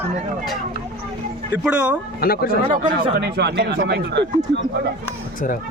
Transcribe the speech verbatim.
ఇప్పుడు